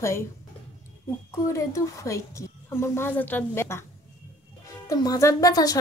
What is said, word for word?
ভাই করে দু ভাই কি আমার মাজাটা ব্যথা তো মাজার ব্যথা